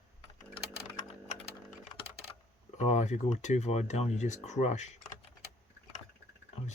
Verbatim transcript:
Oh, if you go too far down, you just crush.